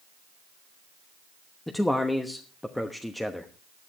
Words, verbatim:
The two armies approached each other.